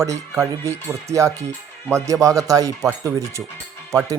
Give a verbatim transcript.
പടി കഴുകി വൃത്തിയാക്കി മധ്യഭാഗത്തായി പട്ടു വിരിച്ചു. പട്ടിന്